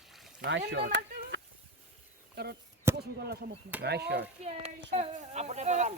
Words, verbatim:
Nice shot. Terus terus bola sama. Nice shot. Apa dia